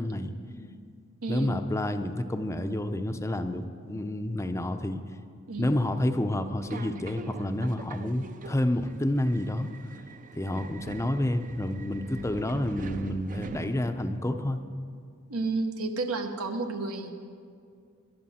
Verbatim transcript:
này. Nếu mà Ừm. apply những cái công nghệ vô thì nó sẽ làm được ừm, này nọ, thì nếu mà họ thấy phù hợp họ sẽ duyệt cho em, hoặc là nếu mà họ muốn thêm một tính năng gì đó thì họ cũng sẽ nói với em, rồi mình cứ từ đó là mình mình đẩy ra thành code thôi. Ừm, thế tức là có một người